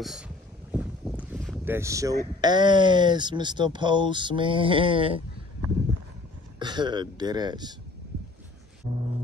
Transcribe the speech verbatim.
That's your ass, Mister Postman. Dead ass.